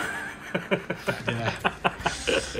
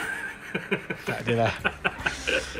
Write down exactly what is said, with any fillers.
Tak adalah.